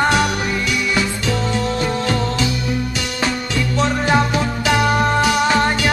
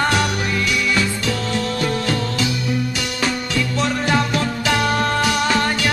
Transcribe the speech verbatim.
aprisco y por la montaña